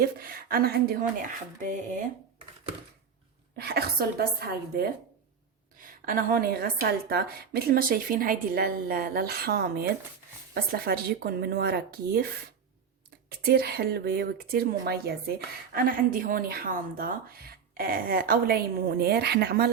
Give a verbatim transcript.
انا عندي هون احبائي رح اغسل بس هيدي. انا هون غسلتها مثل ما شايفين، هيدي للحامض، بس لفرجيكم من ورا كيف كتير حلوة وكتير مميزة. انا عندي هون حامضة او ليمونة، رح نعملها